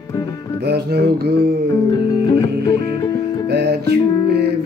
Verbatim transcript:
But no good that you ever